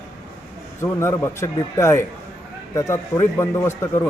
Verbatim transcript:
जो नरभक्षक बिबट्या आहे त्याचा त्वरित बंदोबस्त करून